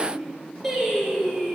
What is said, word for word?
(no speech)